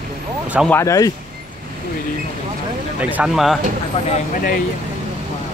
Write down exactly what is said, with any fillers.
Xong qua đi. Đèn xanh mà. Hai con đèn mới đi.